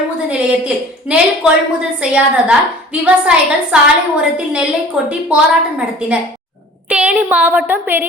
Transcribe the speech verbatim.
கொள்முதல் நிலையத்தில் நெல் கொள்முதல் செய்யாததால் விவசாயிகள் சாலை ஓரத்தில் நெல்லை கொட்டி போராட்டம் நடத்தினர். தேனி மாவட்டம் பெரிய